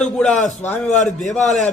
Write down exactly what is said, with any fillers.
కూడా స్వామివారి దేవాలయ